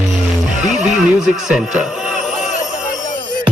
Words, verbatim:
B B Music Center.